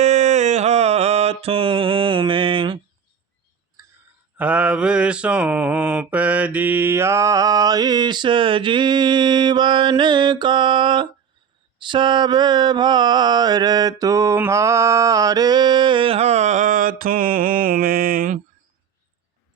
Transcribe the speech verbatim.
हाथों में अब सौंप दिया इस जीवन का सब भार तुम्हारे हाथों में।